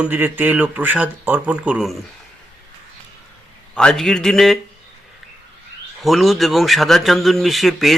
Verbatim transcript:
মন্দিরে তেল ও প্রসাদ অর্পণ করুন। আজকের দিনে হলুদ এবং সাদা চন্দন মিশিয়ে পেস্ট